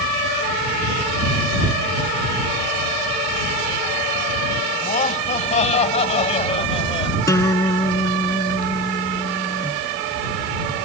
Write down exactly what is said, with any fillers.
(no speech)